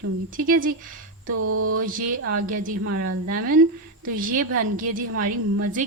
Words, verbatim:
लूँगी। ठीक है जी, तो ये आ गया जी हमारा लेमन। तो ये बन गया जी हमारी मज़े